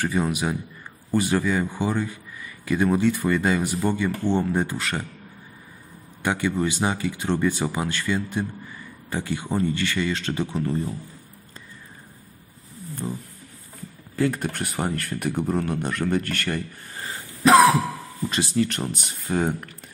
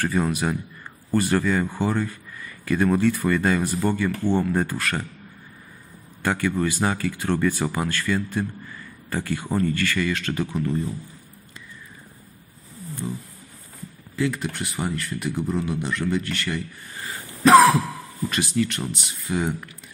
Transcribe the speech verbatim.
przywiązań, uzdrawiają chorych, kiedy modlitwą jednają z Bogiem ułomne dusze. Takie były znaki, które obiecał Pan świętym, takich oni dzisiaj jeszcze dokonują. No, piękne przesłanie świętego Brunona, że my dzisiaj uczestnicząc w